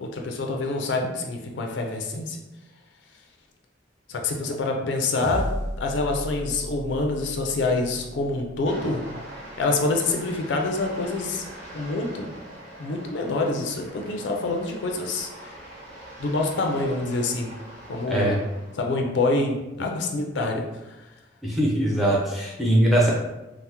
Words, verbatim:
Outra pessoa talvez não saiba o que significa uma efervescência. Só que se você parar para pensar, as relações humanas e sociais como um todo, elas podem ser simplificadas a coisas muito, muito menores. Isso é porque a gente estava falando de coisas do nosso tamanho, vamos dizer assim. Como é. sabão em pó e água sanitária. Exato. E engraçado,